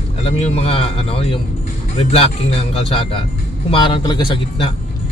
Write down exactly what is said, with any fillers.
Alam niyo yung mga ano, yung reblocking ng kalsada, humarang talaga sa gitna.